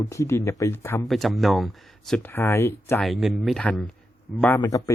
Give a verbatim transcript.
ที่ดินเนี่ยไปค้ำไปจำนองสุดท้ายจ่ายเงินไม่ทันบ้านมันก็